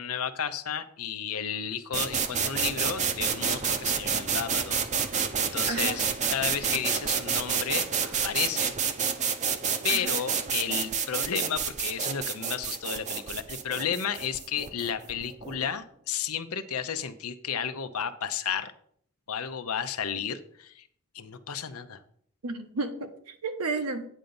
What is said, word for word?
nueva casa y el hijo encuentra un libro de un monstruo que se llama Lábaro. Entonces, cada vez que dice su nombre, aparece. Pero el problema, porque eso es lo que a mí me asustó de la película, el problema es que la película siempre te hace sentir que algo va a pasar o algo va a salir y no pasa nada.